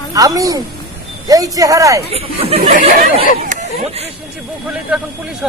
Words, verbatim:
আমি এই চেহারায় বুক হলে তো এখন পুলিশ